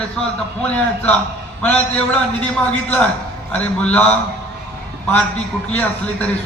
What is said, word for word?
Phone यायचा, मला एवढा निधी मागितला. अरे मुल्ला, पार्टी कुठली असली तरी